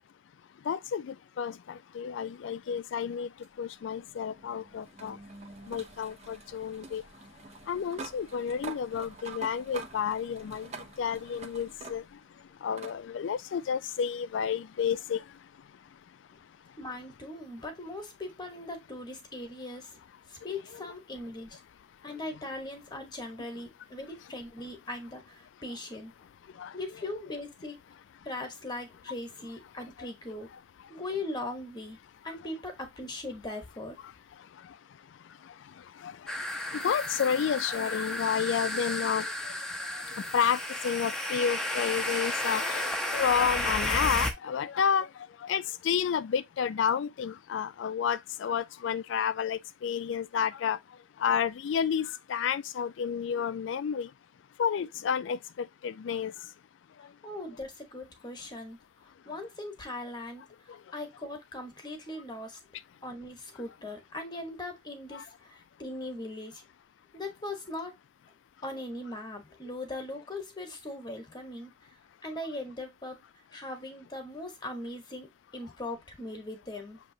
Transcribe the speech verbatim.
That's a good perspective. I, I guess I need to push myself out of uh, my comfort zone a bit. I'm also wondering about the language barrier. My Italian is, uh, uh, let's just say, very basic. Mine too, but most people in the tourist areas speak some English, and the Italians are generally very friendly and patient. A few basic phrases like crazy and prego go a long way, and people appreciate the effort. That's reassuring. I have been uh, practicing a few phrases uh, from an app, but uh, it's still a bit uh, daunting. Uh, uh, what's what's one travel experience that uh, uh, really stands out in your memory for its unexpectedness? Oh, that's a good question. Once in Thailand, I got completely lost on a scooter and ended up in this teeny village that was not on any map. Lo- The locals were so welcoming, and I ended up having the most amazing impromptu meal with them.